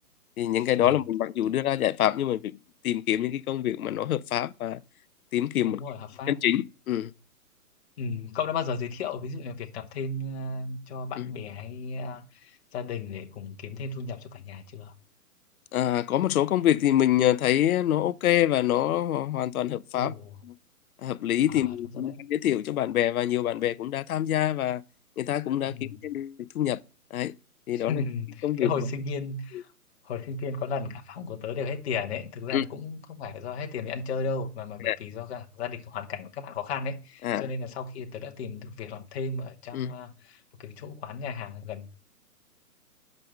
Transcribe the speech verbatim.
Thì những cái đó là Ừm. mình mặc dù đưa ra giải pháp nhưng mà việc tìm kiếm những cái công việc mà nó hợp pháp và tím kiềm một Đúng cách rồi, hợp pháp. chân chính. Ừm. Ừm, cậu đã bao giờ giới thiệu ví dụ như là việc tập thêm, ơ, cho bạn Ừm. bè hay, a, gia đình để cùng kiếm thêm thu nhập cho cả nhà chưa? À, có một số công việc thì mình, ờ, thấy nó ô kê và nó hoàn hoàn toàn hợp pháp, Ồ. hợp lý thì À, mình đúng rồi cũng đấy. đã giới thiệu cho bạn bè và nhiều bạn bè cũng đã tham gia và người ta cũng đã kiếm Ừm. thêm được thu nhập. Đấy, thì đó là cái công Cái việc hồi mà sinh viên hồi sinh viên có lần cả phòng của tớ đều hết tiền ấy, thực ra Ừm. cũng không phải là do hết tiền đi ăn chơi đâu, mà mà bởi vì do gia gia đình hoàn cảnh của các bạn khó khăn ấy. Cho À. nên là sau khi tớ đã tìm được việc làm thêm ở trong, Ừm. a, một cái chỗ quán nhà hàng gần